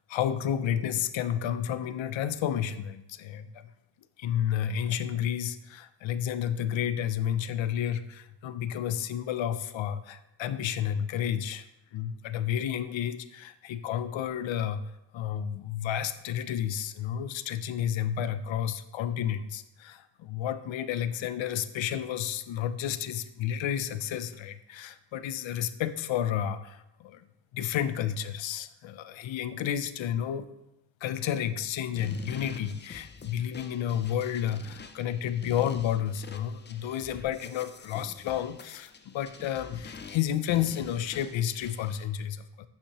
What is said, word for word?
how true greatness can come from inner transformation, I'd say. And, um, in uh, ancient Greece, Alexander the Great, as you mentioned earlier, you know, became a symbol of uh, ambition and courage. Mm. At a very young age, he conquered uh, uh, vast territories, you know, stretching his empire across continents. What made Alexander special was not just his military success, right, but his respect for uh, different cultures. Uh, he encouraged, you know, culture exchange and unity, believing in a world uh, connected beyond borders. You know, though his empire did not last long, but um, his influence, you know, shaped history for centuries, of course.